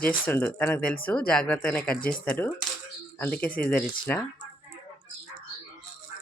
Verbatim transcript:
చేస్తుండు, తనకు తెలుసు జాగ్రత్తగానే కట్ చేస్తాడు, అందుకే సీజర్ ఇచ్చిన.